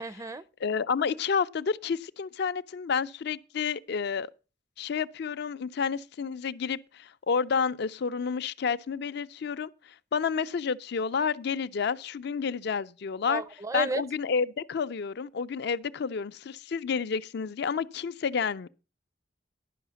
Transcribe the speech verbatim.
Hı hı. Eee, ama iki haftadır kesik internetim. Ben sürekli, eee, şey yapıyorum, internet sitenize girip oradan, eee, sorunumu, şikâyetimi belirtiyorum. Bana mesaj atıyorlar, "Geleceğiz, şu gün geleceğiz." diyorlar. Allah, Ben o evet. gün evde kalıyorum. O gün evde kalıyorum sırf siz geleceksiniz diye ama kimse gelmiyor.